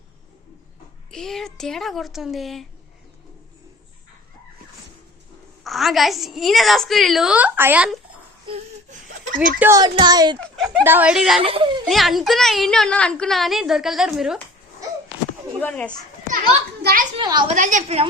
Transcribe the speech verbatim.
ఏ తేడా కొడుతుంది. గాయ్స్ ఈయన దాసుకుని అయాన్ విట్టో నా బయటికి రాని నేను అనుకున్నా ఈయనే ఉన్నా అనుకున్నా కానీ దొరకలేరు మీరు. ఇదిగోండి గాయ్స్, మేము అబద్ధాలు చెప్పినాం.